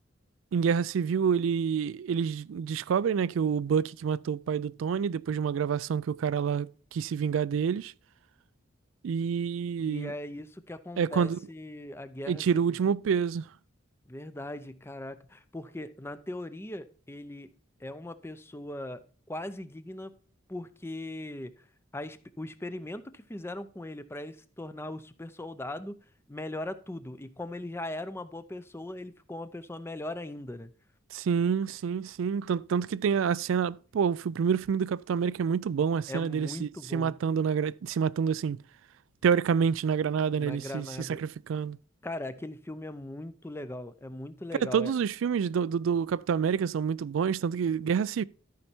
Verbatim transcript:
Em Guerra Civil, ele, eles descobrem, né, que o Bucky que matou o pai do Tony, depois de uma gravação que o cara lá quis se vingar deles. E E é isso que é quando acontece a ele Guerra tira o Civil. último peso. Verdade, caraca. Porque na teoria ele é uma pessoa quase digna porque a exp- o experimento que fizeram com ele para ele se tornar o super soldado melhora tudo. E como ele já era uma boa pessoa, ele ficou uma pessoa melhor ainda, né? Sim, sim, sim. Tanto, tanto que tem a cena. Pô, o, fi- o primeiro filme do Capitão América é muito bom. A É cena dele se, muito se bom matando na, gra- se matando assim, teoricamente na granada, né? na Ele se, se granada. sacrificando. Cara, aquele filme é muito legal. É muito Cara, legal. todos É, os filmes do, do, do Capitão América são muito bons, tanto que Guerra Civil